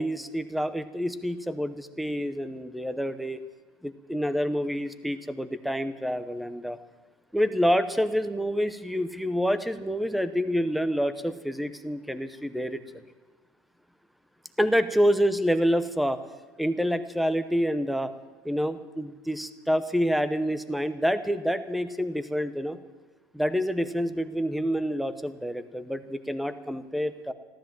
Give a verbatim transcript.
He's, it, ra- it, he speaks about the space, and the other day, with in other movie, he speaks about the time travel, and uh, with lots of his movies, you if you watch his movies, I think you'll learn lots of physics and chemistry there itself, and that shows his level of uh, intellectuality, and uh, you know the stuff he had in his mind, that he, that makes him different, you know. That is the difference between him and lots of director, but we cannot compare it, uh,